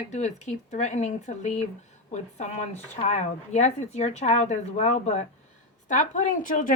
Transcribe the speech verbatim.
do is keep threatening to leave with someone's child. Yes, it's your child as well, but stop putting children